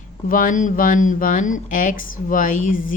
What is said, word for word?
one one one x y z